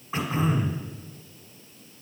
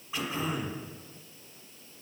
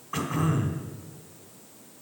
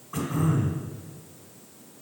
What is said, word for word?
(no speech)